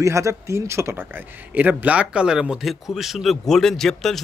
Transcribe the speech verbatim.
দুই হাজার তিনশত টাকায়। এটা ব্ল্যাক কালারের মধ্যে খুবই সুন্দর গোল্ডেন জেপটন